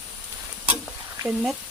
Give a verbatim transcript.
เป็นเม็ด